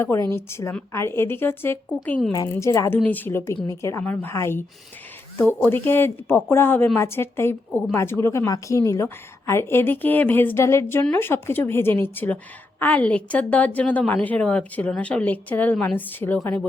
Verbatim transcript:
করে নিচ্ছিলাম। আর এদিকে হচ্ছে কুকিং ম্যান যে রাঁধুনি ছিল পিকনিকের, আমার ভাই, তো ওদিকে পকোড়া হবে মাছের, তাই ও মাছগুলোকে মাখিয়ে নিল। আর এদিকে ভেজ ডালের জন্য সব কিছু ভেজে নিচ্ছিল। আর লেকচার দেওয়ার জন্য তো মানুষের অভাব ছিল না, সব লেকচারাল মানুষ ছিল ওখানে।